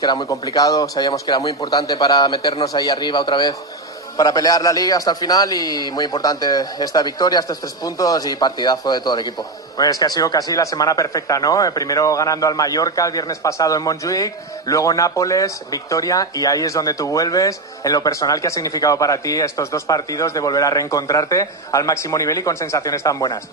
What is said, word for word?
que era muy complicado, sabíamos que era muy importante para meternos ahí arriba otra vez, para pelear la liga hasta el final y muy importante esta victoria, estos tres puntos y partidazo de todo el equipo. Pues que ha sido casi la semana perfecta, ¿no? Primero ganando al Mallorca el viernes pasado en Montjuïc, luego Nápoles, victoria, y ahí es donde tú vuelves. En lo personal, ¿qué ha significado para ti estos dos partidos de volver a reencontrarte al máximo nivel y con sensaciones tan buenas?